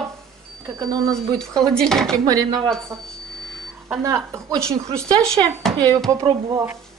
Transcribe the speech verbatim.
как она у нас будет в холодильнике мариноваться. Она очень хрустящая, я ее попробовала.